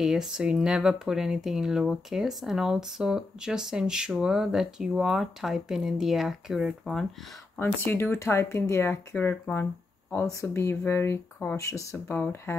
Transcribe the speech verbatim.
so you never put anything in lowercase. And also just ensure that you are typing in the accurate one. Once you do type in the accurate one, also be very cautious about having